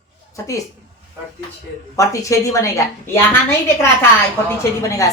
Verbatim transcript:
छत्तीस प्रतिच्छेदी प्रतिच्छेदी बनेगा। यहाँ नहीं देख रहा था प्रतिच्छेदी बनेगा,